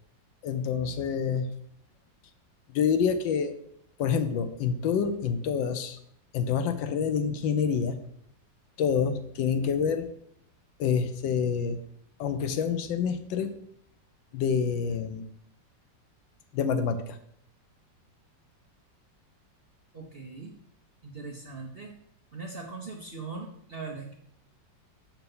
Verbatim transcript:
Entonces, yo diría que, por ejemplo, en todo, en todas, en todas las carreras de ingeniería, todos tienen que ver, este, aunque sea un semestre de, de matemáticas. Ok, interesante. Bueno, esa concepción, la verdad es que